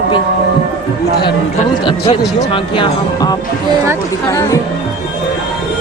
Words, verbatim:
उधर उधर बहुत अच्छी अच्छी झांकियाँ हम आपको दिखाएंगे।